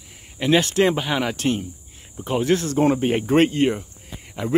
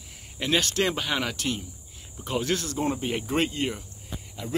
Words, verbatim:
And let's stand behind our team, because this is going to be a great year.